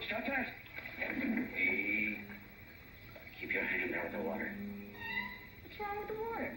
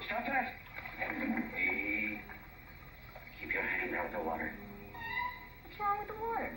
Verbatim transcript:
Stop that. Hey, keep your hand out of the water. What's wrong with the water?